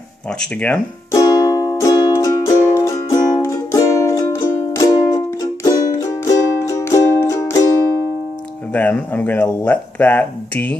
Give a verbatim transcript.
Watch it again. Then I'm going to let that D